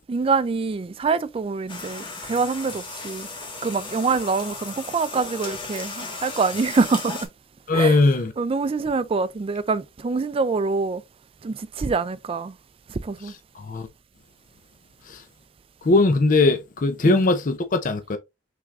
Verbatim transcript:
인간이 사회적 동물인데 대화 상대도 없이 그 막 영화에서 나오는 것처럼 코코넛 가지고 이렇게 할 거 아니에요? 네. 너무 심심할 것 같은데 약간 정신적으로 좀 지치지 않을까 싶어서. 아, 그거는 근데 그 대형마트도 똑같지 않을까요?